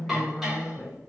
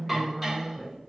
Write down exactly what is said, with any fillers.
They were unable